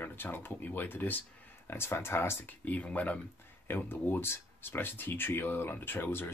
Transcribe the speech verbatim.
on the channel put me wide to this, and it's fantastic. Even when I'm out in the woods, splash the tea tree oil on the trousers.